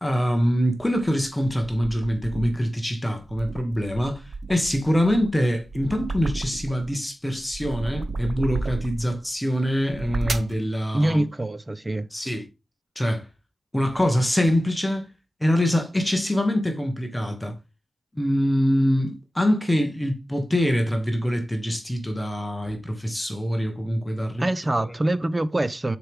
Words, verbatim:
Ehm, quello che ho riscontrato maggiormente come criticità, come problema, è sicuramente intanto un'eccessiva dispersione e burocratizzazione, eh, Di della... ogni cosa, sì. Sì, cioè una cosa semplice era resa eccessivamente complicata. Mm, anche il potere, tra virgolette, gestito dai professori o comunque dal rettore. Esatto, lei è proprio questo.